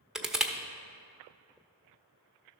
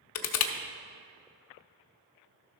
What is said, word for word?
(no speech)